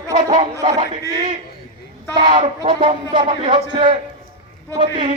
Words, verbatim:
প্রথম দফাটি কি? তার প্রথম দফাটি হচ্ছে প্রতি